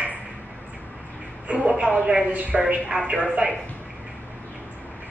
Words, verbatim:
Who apologizes first after a fight?